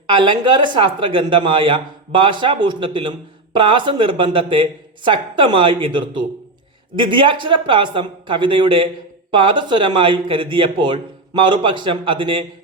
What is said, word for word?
അലങ്കാരശാസ്ത്രഗ്രന്ഥമായ ഭാഷാഭൂഷണത്തിലും പ്രാസ നിർബന്ധത്തെ ശക്തമായി എതിർത്തു. ദ്വിതീയാക്ഷര പ്രാസം കവിതയുടെ പാദസ്വരമായി കരുതിയപ്പോൾ മറുപക്ഷം അതിനെ